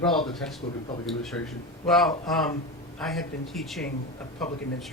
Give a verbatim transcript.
Well, the textbook in public administration. Well, um, I had been teaching a public administration